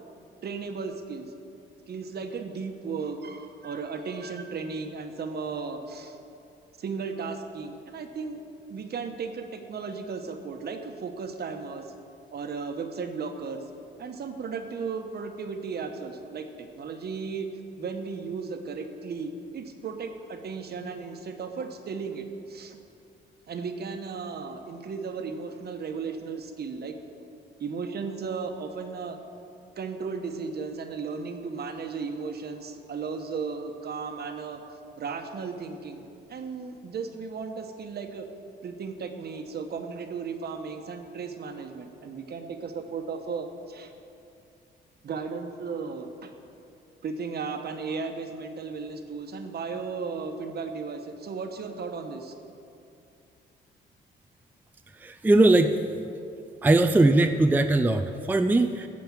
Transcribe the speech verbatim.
trainable skills. Skills like a deep work or attention training and some uh, single tasking. And I think we can take a technological support like focus timers or uh, website blockers and some productive productivity apps also. Like technology, when we use it correctly, it's protect attention and instead of it stealing it. And we can uh, increase our emotional regulational skill. Like emotions uh, often uh, control decisions, and uh, learning to manage the emotions allows uh, calm and uh, rational thinking. And just we want a skill like uh, breathing techniques or cognitive reformings and stress management. And we can take a support of a guidance uh, breathing app and A I based mental wellness tools and bio feedback devices. So what's your thought on this? You know, like I also relate to that a lot. For me,